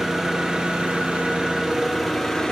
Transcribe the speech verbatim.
(no speech)